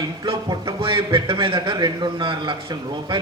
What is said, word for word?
ఇంట్లో పుట్టబోయే బిడ్డ మీదట రెండున్నర లక్షల రూపాయలు